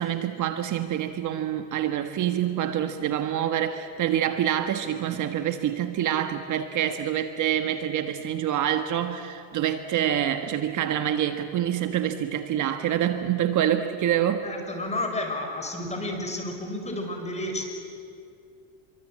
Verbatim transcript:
quanto sia impegnativo a livello fisico, quanto lo si debba muovere. Per dire, a Pilates ci dicono sempre vestiti attilati, perché se dovete mettervi a destra in giù altro dovete, cioè vi cade la maglietta, quindi sempre vestiti attilati. Era da, per quello che ti chiedevo. Certo, no, no, vabbè, ma assolutamente, sono comunque domande lecite.